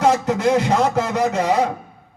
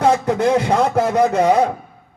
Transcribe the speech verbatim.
ಆಗ್ತದೆ, ಶಾಕ್ ಆದಾಗ